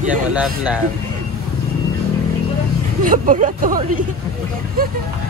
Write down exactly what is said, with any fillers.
Yung lab lab. Laboratory.